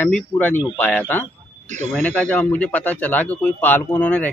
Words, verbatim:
भी पूरा नहीं हो पाया था, तो मैंने कहा जब मुझे पता चला कि कोई पाल को उन्होंने